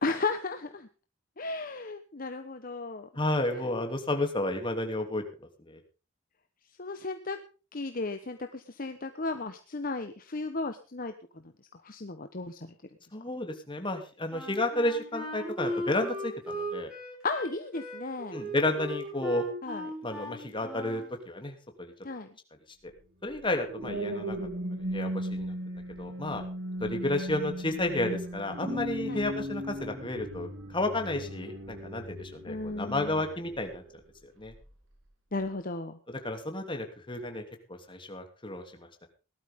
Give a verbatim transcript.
なるほど。はい、もうあの寒さは未だに覚えてますね。その洗濯機で洗濯した洗濯は、ま、室内冬場は室内とかなんですか？干すのはどうされてるんですか？そうですね、ま、ひあの、日が当たる時間帯とかだとベランダついてたのであ、いいですね。うん、ベランダにこう、はい。ま、あの、ま、日が当たる時はね、外にちょっとはい。干したりして、それ以外だと、ま、家の中とかで部屋干しになってたけど、まあ、一人暮らし用の小さい部屋ですから、あんまり部はい。屋干しの数が増えると乾かないし、なんか何て言うんでしょううーね、こう生乾きん。みたいになっちゃうんですよね。なるほど。だからそのあたりの工夫がね、結構最初は苦労しました。